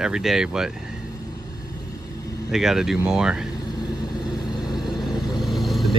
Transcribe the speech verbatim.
every day, but they got to do more.